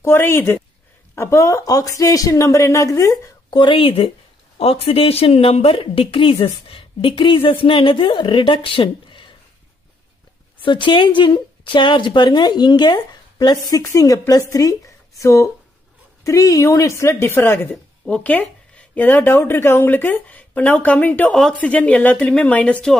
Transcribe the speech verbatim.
குறையுது. அப்போ oxidation number என்ன ஆகுது? குறையுது. Oxidation number decreases. டிக்ரீசஸ்னா என்னது? Reduction. So change in charge பாருங்க, இங்க பிளஸ் சிக்ஸ், இங்க plus three. So three யூனிட்ஸ்ல differ ஆகுது. ஓகே, ஏதாவது டவுட் இருக்கு அவங்களுக்கு? இப்ப நவ் கமிங் டு ஆக்சிஜன், எல்லாத்துலயுமே மைனஸ் டூ